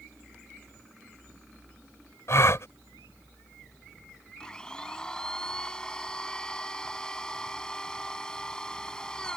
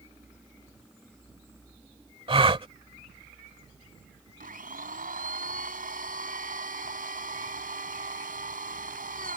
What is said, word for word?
(no speech)